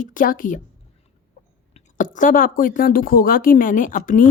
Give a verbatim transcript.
क्या किया। और तब आपको इतना दुख होगा कि मैंने अपनी